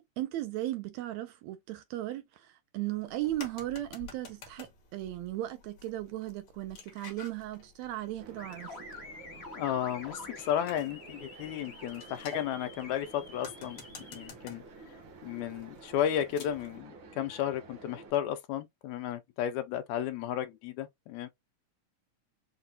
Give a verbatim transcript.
أنت إزاي بتعرف وبتختار إنه أي مهارة أنت تستحق يعني وقتك كده وجهدك وإنك تتعلمها وتشتغل عليها كده وعلى نفسك؟ آه، بُصّي بصراحة يعني أنتِ جيتِ لي يمكن في حاجة أنا أنا كان بقى لي فترة أصلًا يمكن من شوية كده من كام شهر كنت محتار أصلًا تمام، أنا كنت عايز أبدأ أتعلم مهارة جديدة تمام،